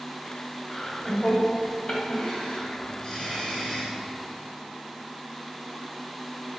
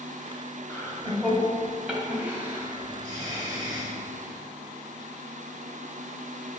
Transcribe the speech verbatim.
(no speech)